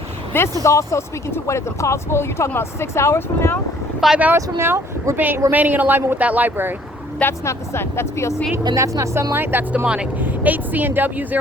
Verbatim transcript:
This is also speaking to what is impossible. You're talking about six hours from now, five hours from now, we're being, remaining in alignment with that library. That's not the sun. That's P O C, and that's not sunlight. That's demonic. eight C N W zero